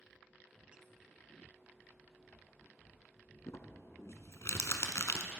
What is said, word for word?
(no speech)